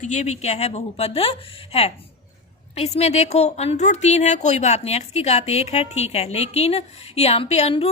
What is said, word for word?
ये भी क्या है, बहुपद है। इसमें देखो अनुरूट तीन है, कोई बात नहीं, एक्स की घात एक है, ठीक है, लेकिन यहाँ पे अनुरूट